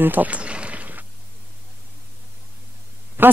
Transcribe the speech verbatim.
tot.